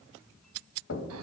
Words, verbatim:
(no speech)